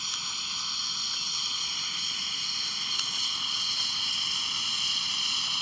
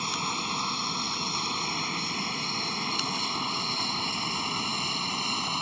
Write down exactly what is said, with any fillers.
(no speech)